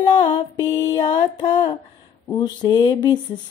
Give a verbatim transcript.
पिया था उसे विष